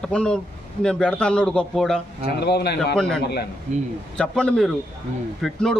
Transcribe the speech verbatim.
చెప్పండి, నేను పెడతా అన్నాడు గొప్పోడా? చంద్రబాబు నాయుడు చెప్పండి, చెప్పండి మీరు పెట్టినోడు